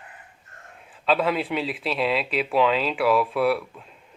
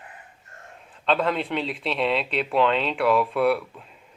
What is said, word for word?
अब हम इसमें लिखते हैं कि पॉइंट ऑफ